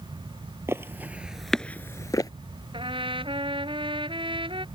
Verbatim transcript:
(no speech)